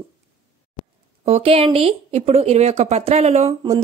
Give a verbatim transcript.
okay అండి, ఇప్పుడు ఇరవై ఒక్క పత్రాలలో ముందు